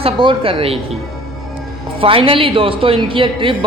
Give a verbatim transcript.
Support कर रही थी। फाइनली दोस्तों इनकी एक ट्रिप